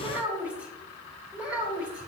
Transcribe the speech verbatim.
Mouse. Mouse.